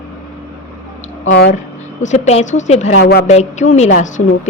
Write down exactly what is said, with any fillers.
और उसे पैसों से भरा हुआ बैग क्यों मिला? सुनो।